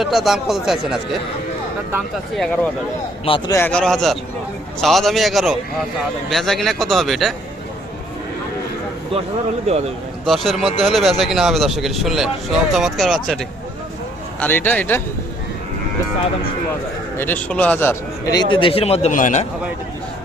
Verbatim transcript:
এটা দাম কত চাইছেন আজকে? দাম চাচ্ছি এগারো হাজার। মাত্র এগারো হাজার? চাওয়া দামি এগারো, বেচা কিনা কত হবে এটা? দশ হাজার হলে দেওয়া যাবে। দশের মধ্যে হলে বেচা কিনা হবে। দর্শকের শুনলেন, চমৎকার বাচ্চাটি। আর এটা এটা এটা ষোলো হাজার। এটা ষোলো হাজার। এটা কিন্তু দেশের মধ্যে মনে হয় না?